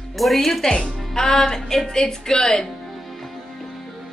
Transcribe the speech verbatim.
What do you think? Um, it's it's good.